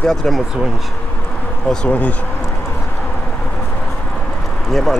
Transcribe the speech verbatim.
Wiatrem odsłonić. Osłonić. Nie ma